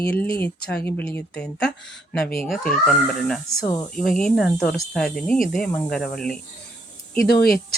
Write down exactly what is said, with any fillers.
ಎಲ್ಲಿ ಹೆಚ್ಚಾಗಿ ಬೆಳೆಯುತ್ತೆ ಅಂತ ನಾವೀಗ ತಿಳ್ಕೊಂಡು ಬರೋಣ. ಸೊ ಇವಾಗ ಏನು ನಾನು ತೋರಿಸ್ತಾ ಇದ್ದೀನಿ ಇದೇ ಮಂಗರವಳ್ಳಿ. ಇದು ಹೆಚ್ಚ